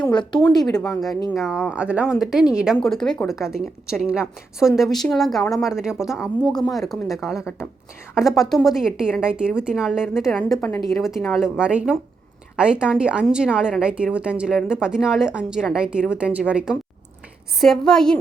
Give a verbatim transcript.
உங்களை தூண்டி விடுவாங்க. நீங்கள் அதெல்லாம் வந்துட்டு நீங்கள் இடம் கொடுக்கவே கொடுக்காதீங்க, சரிங்களா? ஸோ இந்த விஷயங்கள்லாம் கவனமாக இருந்துகிட்டே போதும், அமோகமாக இருக்கும் இந்த காலகட்டம். அடுத்த பத்தொம்பது எட்டு இரண்டாயிரத்தி இருபத்தி நாலில் இருந்துட்டு ரெண்டு பன்னெண்டு இருபத்தி நாலு வரைக்கும், அதை தாண்டி அஞ்சு நாலு ரெண்டாயிரத்தி இருபத்தஞ்சிலேருந்து பதினாலு அஞ்சு ரெண்டாயிரத்தி இருபத்தஞ்சி வரைக்கும் செவ்வாயின்